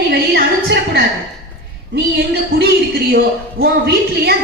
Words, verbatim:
வெளியில அனுப்பிச்சிடக்கூடாது. நீ எங்க குடி இருக்கிறியோ உன் வீட்லயே